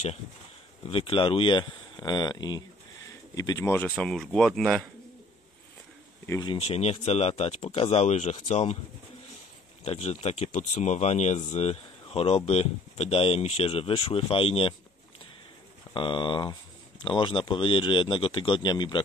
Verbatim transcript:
się wyklaruje i, i być może są już głodne, już im się nie chce latać, pokazały, że chcą. Także takie podsumowanie z choroby wydaje mi się, że wyszły fajnie. No można powiedzieć, że jednego tygodnia mi brakuje.